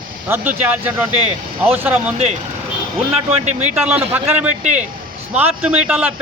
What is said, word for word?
రద్దు చేయాల్సినటువంటి అవసరం ఉంది. ఉన్నటువంటి మీటర్లను పక్కన పెట్టి స్మార్ట్ మీటర్ల